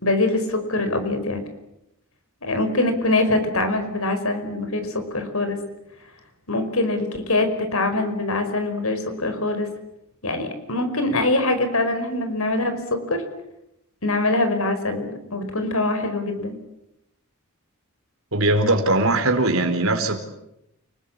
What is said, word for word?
بديل السكر الأبيض يعني. آه، ممكن الكنافة تتعمل بالعسل من غير سكر خالص، ممكن الكيكات تتعمل بالعسل من غير سكر خالص. يعني ممكن أي حاجة فعلا احنا بنعملها بالسكر نعملها بالعسل وبتكون طعمها حلو جدا. وبيفضل طعمها حلو يعني نفس